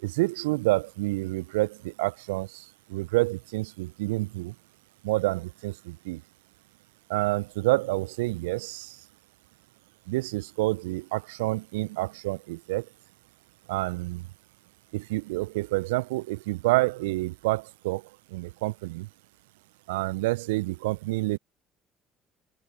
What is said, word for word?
Is it true that we regret the actions, regret the things we didn't do more than the things we did? And to that, I will say yes. This is called the action in action effect. And if you, okay, for example, if you buy a bad stock in a company, and let's say the company